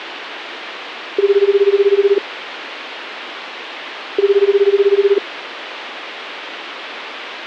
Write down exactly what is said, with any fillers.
(no speech)